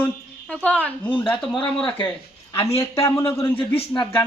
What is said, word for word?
কোন মুন্ডা তো মরা মরা কে আমি একটা মনে করুন যে বিশ্বনাথ গান